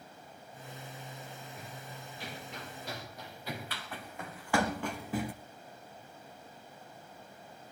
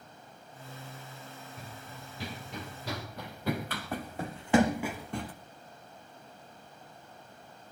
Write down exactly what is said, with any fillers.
(no speech)